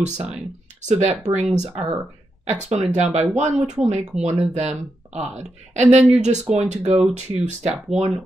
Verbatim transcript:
sign. So that brings our exponent down by one, which will make one of them odd. And then you're just going to go to step one